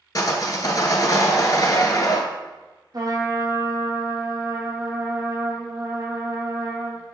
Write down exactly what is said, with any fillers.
(no speech)